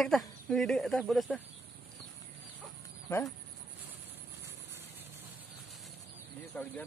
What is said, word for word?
Kita, video kita bodos dah. Nah. Ini kalian